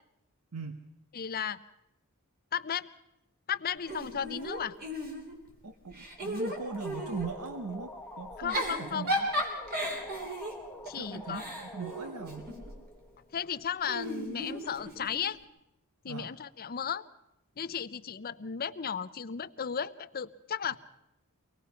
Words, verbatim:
Ừ. Thì là tắt bếp, tắt bếp đi xong rồi cho tí nước vào. Ô, cô, cô đường có trùng mỡ không đúng không? Không không không. Chỉ có mỡ nào? Thế thì chắc là mẹ em sợ cháy ấy, thì à. Mẹ em cho tẹo mỡ. Như chị thì chị bật bếp nhỏ, chị dùng bếp từ ấy, bếp từ chắc là